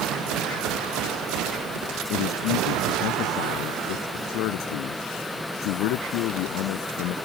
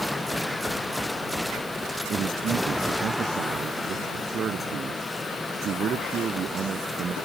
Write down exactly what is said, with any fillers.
It is easy to emphasize with absurdity, to ridicule the almost primitive.